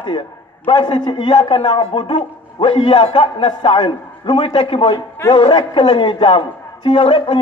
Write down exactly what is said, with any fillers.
bàyyi ci iyyaka na'budu wa iyyaka nasta'in lu muy tekki mooy yow rek la ñuy jaamu ci yow rek